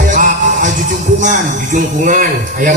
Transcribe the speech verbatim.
ah, jujungkungan jujungkungan aya